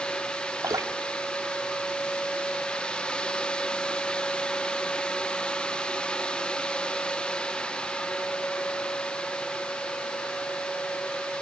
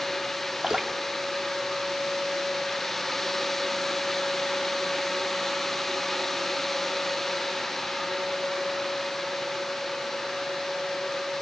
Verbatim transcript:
(no speech)